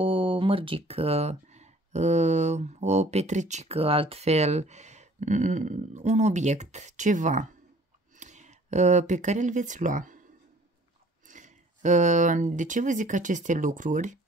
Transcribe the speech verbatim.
o mărgică, o petrecică altfel, un obiect, ceva pe care îl veți lua. De ce vă zic aceste lucruri?